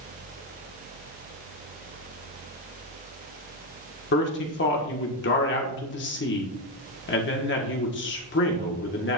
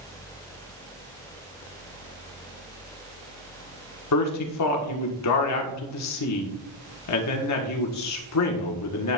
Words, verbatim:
First he thought he would dart out into the sea, and then that he would spring over the net.